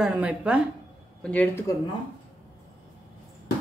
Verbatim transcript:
நம்ம இப்போ கொஞ்சம் எடுத்துக்கிறணும்.